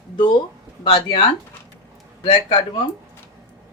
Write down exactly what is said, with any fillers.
दो बादियान, black cardamom,